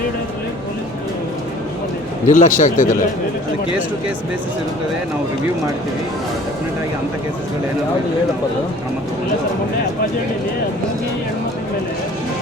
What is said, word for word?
ನಿರ್ಲಕ್ಷ್ಯ ಆಗ್ತಾಯಿದ್ದಾರೆ. Case to case basis ಇರುತ್ತದೆ, ನಾವು ರಿವ್ಯೂ ಮಾಡ್ತೀವಿ. ಡೆಫಿನೆಟ್ ಆಗಿ ಅಂಥ ಕೇಸಸ್ಗಳು ಏನಾದರೂ